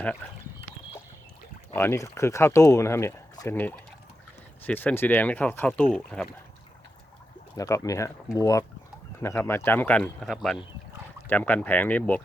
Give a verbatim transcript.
ฮะอ๋อนี่คือเข้าตู้นะครับเนี่ยเส้นนี้สีเส้นสีแดงนี่เข้าเข้าตู้นะครับแล้วก็มีฮะบวกนะครับมาจ้ำกันนะครับบันจ้ำกันแผงนี้บวก